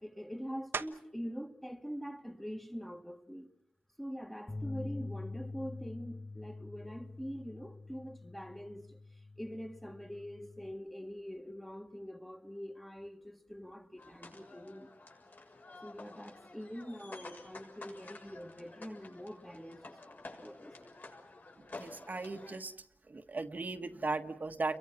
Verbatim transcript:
it, it it has just, you know, taken that aggression out of me. So yeah, that's the very wonderful thing. Like when I feel, you know, too much balanced, even if somebody is saying any wrong thing about me, I just do not get angry easily. So yeah, that's even now I feel very uh, better and more balanced as compared to what I said. Yes, I just agree with that because that